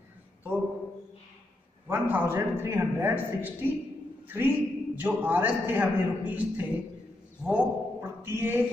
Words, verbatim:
तो one thousand three hundred sixty three जो R S थे हमें रुपीज थे वो प्रत्येक